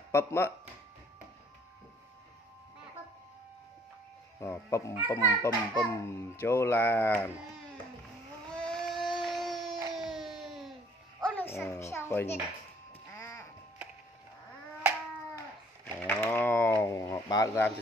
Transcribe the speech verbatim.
bập mà bập bập bập bập Châu Lan Bình oh, ba ra